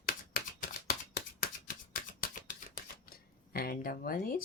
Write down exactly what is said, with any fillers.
And the one is